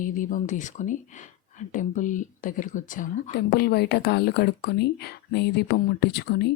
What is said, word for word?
ఈ దీపం తీసుకొని టెంపుల్ దగ్గరికి వచ్చాము. టెంపుల్ బయట కాళ్ళు కడుక్కొని నెయ్యి దీపం ముట్టించుకొని